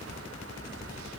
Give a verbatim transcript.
(no speech)